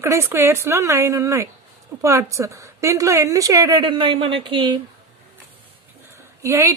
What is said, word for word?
ఇక్కడ ఈ స్క్వేర్స్ లో నైన్ ఉన్నాయి పార్ట్స్. దీంట్లో ఎన్ని షేడెడ్ ఉన్నాయి మనకి? ఎయిట్